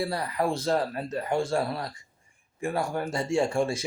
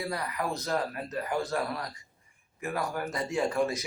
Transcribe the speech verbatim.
هنا حوزان، عند حوزان هناك، قلنا ناخذ عنده هدية كل شيء.